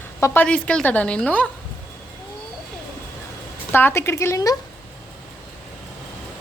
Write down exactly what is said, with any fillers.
పప్పా తీసుకెళ్తాడా నిన్ను? తాత ఎక్కడికి వెళ్ళిండు?